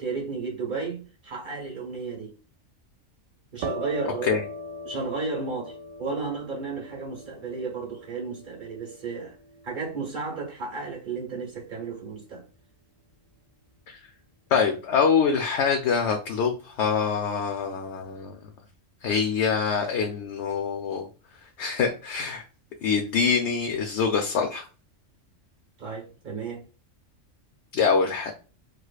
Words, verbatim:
يا ريتني جيت دبي حقق لي الامنيه دي. مش هنغير اوكي مش هنغير ماضي، ولا هنقدر نعمل حاجه مستقبليه برضو، خيال مستقبلي، بس حاجات مساعده تحقق لك اللي انت نفسك تعمله في المستقبل. طيب أول حاجة هطلبها هي إنه يديني الزوجة الصالحة. طيب تمام. دي أول حاجة.